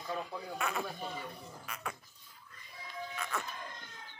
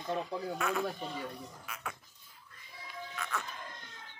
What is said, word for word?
Kalau kau ni mau juga sendiri.